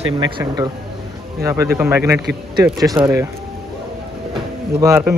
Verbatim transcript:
सिमनेक centre. यहाँ पे देखो मैग्नेट कितने अच्छे सारे हैं। बाहर पे